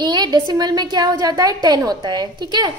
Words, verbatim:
ए decimal में क्या हो जाता है, टेन होता है, ठीक है।